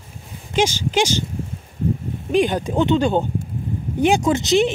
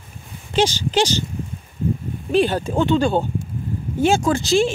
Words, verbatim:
Киш, киш. Бігати, отуди го. Є корчі.